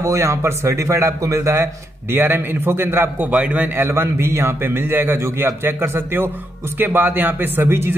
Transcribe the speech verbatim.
वो यहाँ पर सर्टिफाइड आपको मिलता है। डीआरएम इन्फो के अंदर आपको वाइडवाइन एल वन भी यहाँ पे मिल जाएगा, जो कि आप चेक कर सकते हो। उसके बाद यहाँ पे सभी चीजें